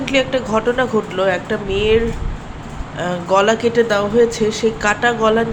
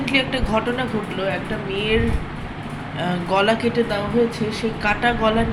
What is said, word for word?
একটা ঘটনা ঘটলো, একটা মেয়ের গলা কেটে দেওয়া হয়েছে, সেই কাটা গলা